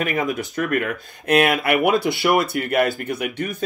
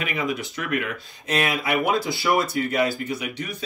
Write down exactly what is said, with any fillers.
depending on the distributor. And I wanted to show it to you guys because I do think